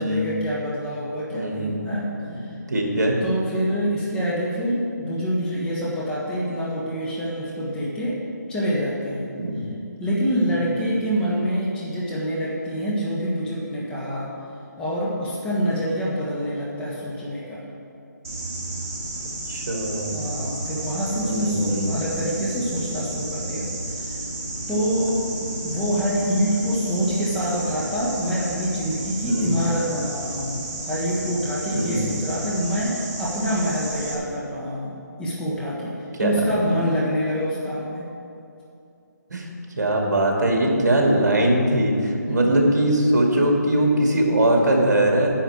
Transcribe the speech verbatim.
चलेगा, क्या बदला होगा क्या नहीं हम्म, है। ठीक है। तो फिर इसके आगे फिर बुजुर्ग जो ये सब बताते इतना मोटिवेशन उसको दे के चले जाते हैं। हम्म, लेकिन लड़के के मन में चीजें चलने लगती हैं जो भी बुजुर्ग ने कहा, और उसका नजरिया बदलने लगता है सोचने का। अच्छा। हाँ, फिर वहां से उसने सोच अलग तरीके से सोचना शुरू कर दिया। तो वो हर ईंट को सोच के साथ उठाता, मैं अपनी जिंदगी की इमारत बना रहा हूँ। हर ईंट को उठा के ये सोच रहा था कि मैं अपना महल तैयार कर रहा हूँ इसको उठा के। क्या तो उसका मन लगने लगा उस काम में। क्या बात है, ये क्या लाइन थी। मतलब कि सोचो कि वो किसी और का घर है